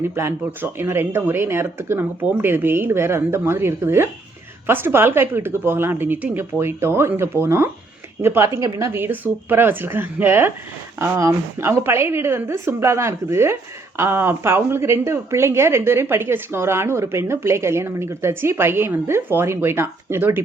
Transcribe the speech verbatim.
Plan போட்டுறோம். ஏன்னா ரெண்டும் ஒரே நேரத்துக்கு நமக்கு போக முடியாது, வெயில் வேறு அந்த மாதிரி இருக்குது. ஃபஸ்ட்டு பால் காய்ப்பு வீட்டுக்கு போகலாம் அப்படின்ட்டு இங்கே போயிட்டோம். இங்கே போனோம். இங்கே பார்த்திங்க அப்படின்னா வீடு சூப்பராக வச்சுருக்காங்க. அவங்க பழைய வீடு வந்து சிம்பிளாக தான் இருக்குது. இப்போ அவங்களுக்கு ரெண்டு பிள்ளைங்க, ரெண்டு பேரையும் படிக்க வச்சுருக்கோம், ஒரு ஆணு ஒரு பெண்ணு. பிள்ளை கல்யாணம் பண்ணி கொடுத்தாச்சு. பையன் வந்து ஃபாரின் போயிட்டான், ஏதோ